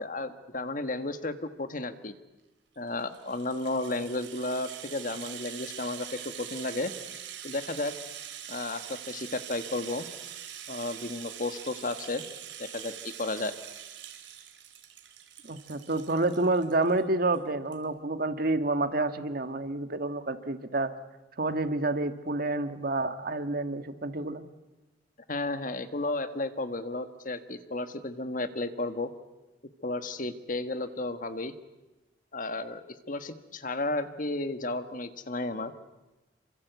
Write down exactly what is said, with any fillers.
আহ, Germany ল্যাঙ্গুয়েজটা একটু কঠিন আর কি। আহ, অন্যান্য ল্যাঙ্গুয়েজ গুলা থেকে জার্মানি ল্যাঙ্গুয়েজটা আমার কাছে একটু কঠিন লাগে। তো দেখা যাক, আহ, আস্তে আস্তে শিখার ট্রাই করবো। আহ, বিভিন্ন কোর্স টোর্স আছে, দেখা যাক কি করা যায়। আচ্ছা, তো তাহলে তোমার জার্মানিতে যাওয়ার প্ল্যান, অন্য কোনো কান্ট্রি তোমার মাথায় আসে কিনা, মানে ইউরোপের অন্য কান্ট্রি যেটা সহজে ভিসা দেয়, পোল্যান্ড বা আয়ারল্যান্ড এইসব কান্ট্রি গুলো? হ্যাঁ হ্যাঁ, এগুলো অ্যাপ্লাই করবো। এগুলো হচ্ছে আর কি স্কলারশিপের জন্য অ্যাপ্লাই করব। স্কলারশিপ পেয়ে গেল তো ভালোই। আর স্কলারশিপ ছাড়া আর কি যাওয়ার কোনো ইচ্ছা নাই আমার।